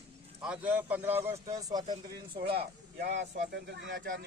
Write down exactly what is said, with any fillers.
आज पंधरा ऑगस्ट स्वातंत्र्य दिन सोहळा, या स्वातंत्र्य दिनाच्या